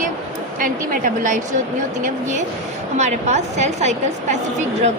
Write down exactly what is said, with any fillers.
anti metabolites जो होती हैं ये हमारे पास सेल साइकिल स्पेसिफिक ड्रग